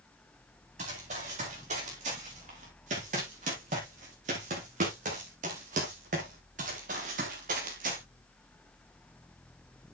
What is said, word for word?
(no speech)